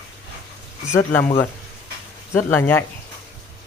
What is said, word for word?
rất là mượt, rất là nhạy.